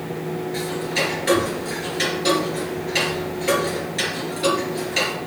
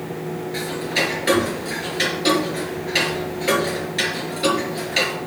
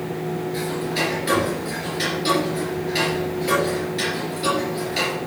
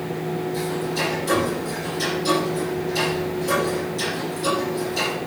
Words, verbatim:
(no speech)